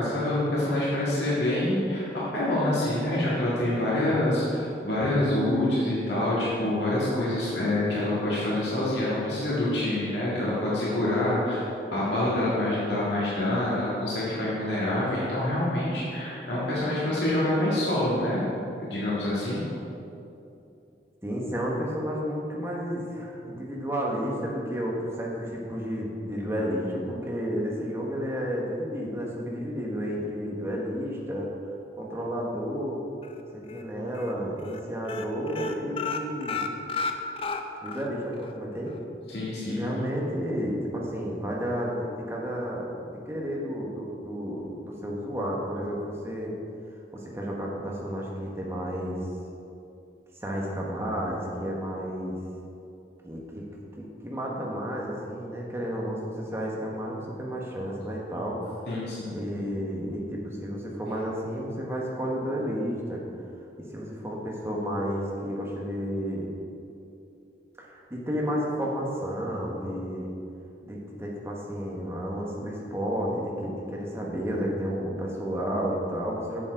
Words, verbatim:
Essa personagem parece ser bem apelona, assim, né? Já que ela tem várias, várias ults e tal, tipo, várias coisas é, que ela pode fazer sozinha. Ela não precisa do time, né? Ela pode segurar, a bala dela mais, dá mais dano, ela consegue ficar invulnerável. Então, realmente, é um personagem pra você jogar mais solo, né? Digamos assim. Sim, isso é uma personagem muito mais individualista do que outros certos tipos de, de duelista, porque esse jogo ele é dividido, né, subdividido entre duelista, controlador, sentinela, iniciador e, e duelista, entende? Sim, E sim. realmente, tipo assim, vai dar de cada de querer do, do, do, do seu usuário. Por exemplo, você, você quer jogar com um personagem que tem mais que se arrisca mais, que é mais. Que, que, que, que que mata mais, assim, né? Querendo ou não, se você se arrisca mais, você tem mais chance, né? E tal. Sim, sim. E, e, tipo, se você for mais assim, você vai escolher o duelista. E se você for uma pessoa mais que gosta de, de ter mais informação, de, de, de ter, tipo assim, a lance do esporte, de, que- de querer saber onde é que tem um pessoal e tal, você